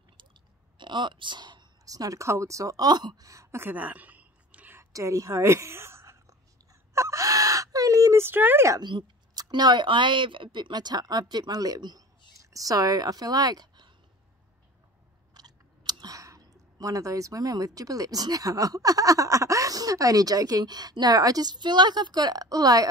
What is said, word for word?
Oops, it's not a cold sore. Oh, look at that. Dirty hoe. Only in Australia. No, I've bit my tongue, I've bit my lip. So I feel like one of those women with gibber lips now. Only joking. No, I just feel like I've got like